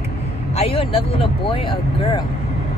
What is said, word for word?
Are you another little boy or girl?